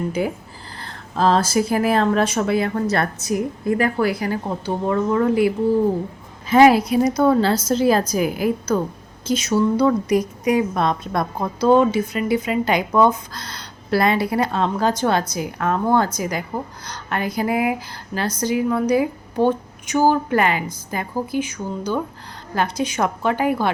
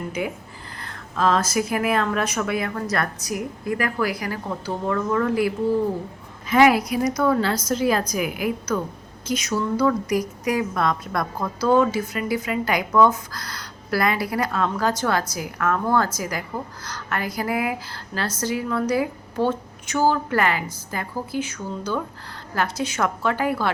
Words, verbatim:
সেখানে আমরা সবাই এখন যাচ্ছি। এই দেখো এখানে কত বড় বড় লেবু। হ্যাঁ এখানে তো নার্সারি আছে। এই তো কি সুন্দর দেখতে, বাপ রে বাপ, কত different different type of plant. এখানে আম গাছও আছে, আমও আছে দেখো। আর এখানে নার্সারির মধ্যে প্রচুর প্ল্যান্টস, দেখো কি সুন্দর লাগছে। সবকটাই ঘর